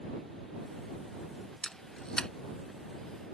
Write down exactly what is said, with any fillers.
(no speech)